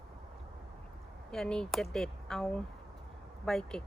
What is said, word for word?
ยานีจะเด็ดเอาใบเ